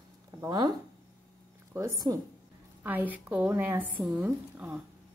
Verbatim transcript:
tá bom? Ficou assim. Aí, ficou, né, assim, ó.